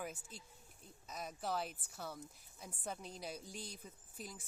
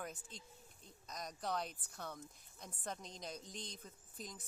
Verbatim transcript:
forest uh, guides come and suddenly, you know, leave with feeling